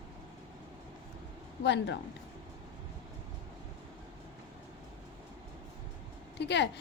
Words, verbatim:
One round, ठीक है।